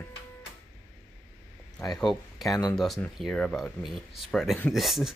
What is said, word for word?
I hope Canon doesn't hear about me spreading this.